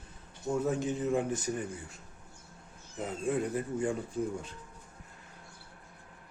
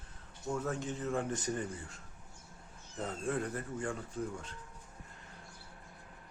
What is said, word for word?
Oradan geliyor, annesini emiyor. Yani öyle de bir uyanıklığı var.